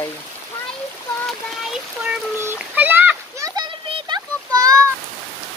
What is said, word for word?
Hi po guys, for me. Hala! Yung salvita ko po!